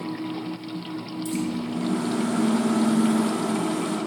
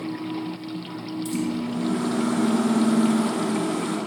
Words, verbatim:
(no speech)